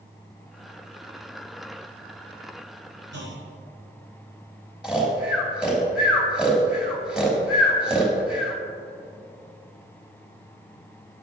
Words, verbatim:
(no speech)